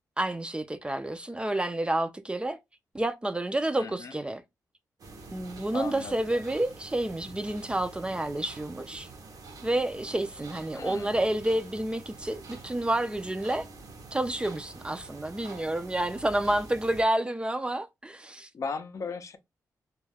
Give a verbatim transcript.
Aynı şeyi tekrarlıyorsun. Öğlenleri altı kere, yatmadan önce de Hı dokuz hı. kere. Bunun da Anladım. sebebi şeymiş, bilinçaltına yerleşiyormuş ve şeysin, hani, onları Hımm. elde edebilmek için bütün var gücünle çalışıyormuşsun aslında. Bilmiyorum, yani, sana mantıklı geldi mi ama Ben böyle şey